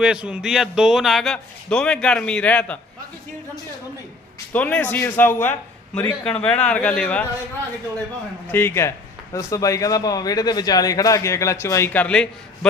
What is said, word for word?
ਇਹ ਸੁੰਦੀ ਆ ਦੋ ਨਾਗ ਦੋਵੇਂ ਗਰਮੀ ਰਹਿਤ ਬਾਕੀ ਸੀਲ ਠੰਡੀ ਹੈ ਦੋਨੇ ਦੋਨੇ ਸੀਲ ਸਾਊ ਆ ਅਮਰੀਕਨ ਵਹਿਣਾ ਵਰਗਾ ਲੇਵਾ ਠੀਕ ਹੈ ਦੋਸਤੋ ਬਾਈ ਕਹਿੰਦਾ ਭਾਵੇਂ ਵਿਹੜੇ ਦੇ ਵਿਚਾਲੇ ਖੜਾ ਕੇ ਅਗਲਾ ਚਵਾਈ ਕਰ ਲੇ।